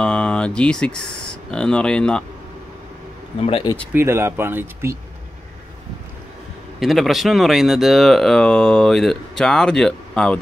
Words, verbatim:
G six എന്ന് പറയുന്ന നമ്മുടെ എച്ച് പിയുടെ ലാപ്പാണ്. എച്ച് പി ഇതിൻ്റെ പ്രശ്നം എന്ന് പറയുന്നത് ഇത് ചാർജ് ആവത്തില്ല.